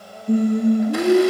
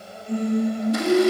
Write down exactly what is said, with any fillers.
Mm-hmm.